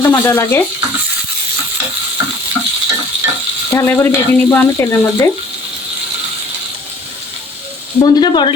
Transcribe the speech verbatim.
মজা লাগে। ভালো করে ভেজে নিব আমি তেলের মধ্যে। বন্ধুরা বড়